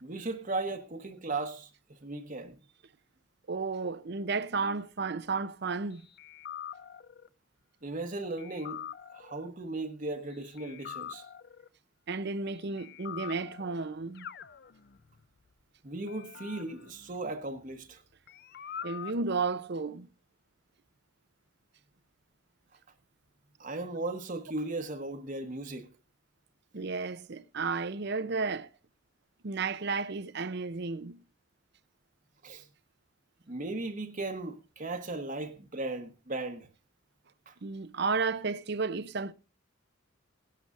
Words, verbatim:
We should try a cooking class if we can. Oh, that sound fun. Sound fun. Imagine learning how to make their traditional dishes. And then making them at home. We would feel so accomplished. We would also. I am also curious about their music. Yes, I hear the nightlife is amazing. Maybe we can catch a live brand band. Mm, or a festival if some